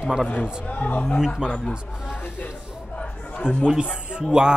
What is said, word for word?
maravilhoso. Muito maravilhoso. O molho suave.